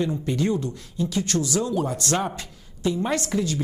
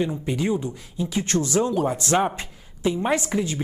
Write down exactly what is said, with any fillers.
num período em que o tiozão do WhatsApp tem mais credibilidade